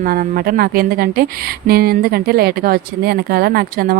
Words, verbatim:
అనమాట. నాకు ఎందుకంటే నేను ఎందుకంటే లేట్గా వచ్చింది వెనకాల నాకు చందమామ